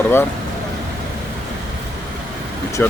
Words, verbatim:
var. İçeride